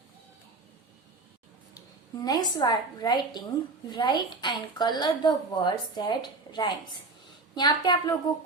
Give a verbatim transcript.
Next, while writing, write and color the words that rhymes. यहाँ पे आप लोगों